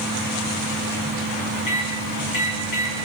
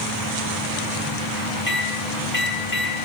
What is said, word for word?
(no speech)